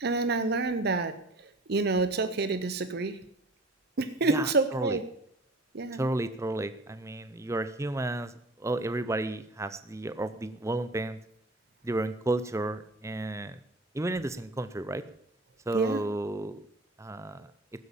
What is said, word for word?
And then I learned that, you know, it's okay to disagree. Yeah, It's totally. okay. Yeah. Totally, totally. I mean, you're humans. Well, everybody has the of the development, their own culture, and even in the same country, right? Yeah. So uh, it